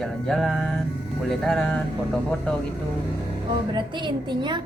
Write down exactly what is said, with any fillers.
jalan-jalan, kulineran, foto-foto gitu. Oh, berarti intinya